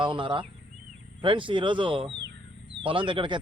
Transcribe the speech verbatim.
బాగున్నారా ఫ్రెండ్స్? ఈరోజు పొలం దగ్గరికి